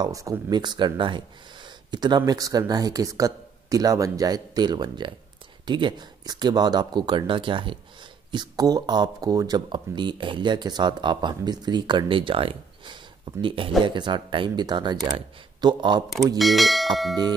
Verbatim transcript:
उसको मिक्स करना है, इतना मिक्स करना है कि इसका तिला बन जाए, तेल बन जाए। ठीक है, इसके बाद आपको करना क्या है, इसको आपको जब अपनी अहलिया के साथ आप हमबिस्तरी करने जाएं, अपनी अहलिया के साथ टाइम बिताना जाएं, तो आपको ये अपने